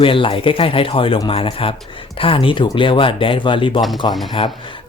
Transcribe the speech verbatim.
เวียนไหลใกล้ๆท้ายทอยลงมานะครับท่านี้ถูกเรียกว่า Death Valley Bomb ก่อนนะครับ